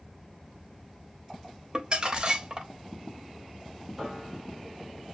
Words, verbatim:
(no speech)